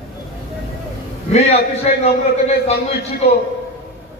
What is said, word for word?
मी अतिशय नम्रतेने सांगू इच्छितो